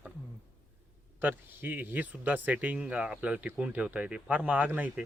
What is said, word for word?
तर ही ही सुद्धा सेटिंग आपल्याला टिकवून ठेवता येते. फार महाग नाही ते.